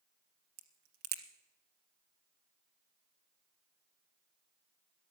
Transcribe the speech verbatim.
(no speech)